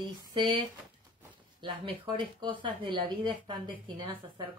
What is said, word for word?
Dice, las mejores cosas de la vida están destinadas a ser